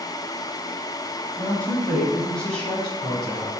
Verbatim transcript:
Carlton Vale is a Schweizerkarte hat.